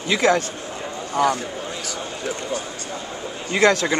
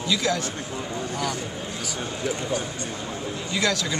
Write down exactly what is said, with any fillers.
You guys, um, you guys are gonna